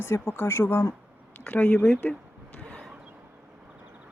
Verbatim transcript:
Я покажу вам краєвиди